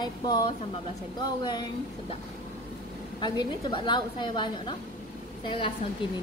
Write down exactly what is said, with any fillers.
typo sama belas saya goreng sedap. Pagi ini coba lauk saya banyak dah. Saya rasa gini